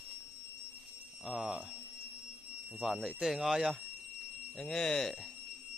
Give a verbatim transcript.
à vạn nãy tê ngay à nghe